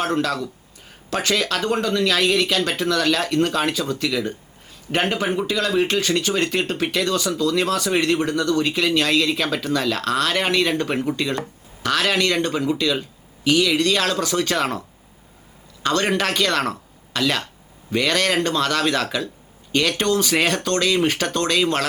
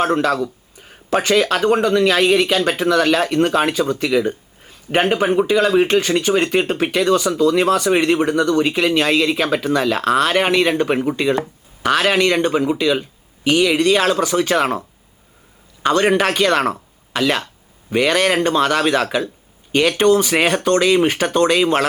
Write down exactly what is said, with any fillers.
പാടുണ്ടാകും. പക്ഷേ അതുകൊണ്ടൊന്നും ന്യായീകരിക്കാൻ പറ്റുന്നതല്ല ഇന്ന് കാണിച്ച വൃത്തികേട്. രണ്ട് പെൺകുട്ടികളെ വീട്ടിൽ ക്ഷണിച്ചു വരുത്തിയിട്ട് പിറ്റേ ദിവസം തോന്നിയമാസം എഴുതി വിടുന്നത് ഒരിക്കലും ന്യായീകരിക്കാൻ പറ്റുന്നതല്ല. ആരാണ് ഈ രണ്ട് പെൺകുട്ടികൾ? ആരാണ് ഈ രണ്ട് പെൺകുട്ടികൾ? ഈ എഴുതിയ ആൾ പ്രസവിച്ചതാണോ? അവരുണ്ടാക്കിയതാണോ? അല്ല. വേറെ രണ്ട് മാതാപിതാക്കൾ ഏറ്റവും സ്നേഹത്തോടെയും ഇഷ്ടത്തോടെയും വളർ